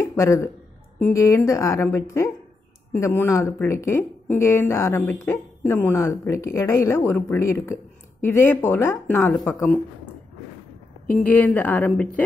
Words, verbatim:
வருது. இங்கேருந்து ஆரம்பித்து இந்த மூணாவது புள்ளிக்கு, இங்கேருந்து ஆரம்பித்து இந்த மூணாவது புள்ளிக்கு இடையில ஒரு புள்ளி இருக்குது. இதே போல் நாலு பக்கமும் இங்கேருந்து ஆரம்பித்து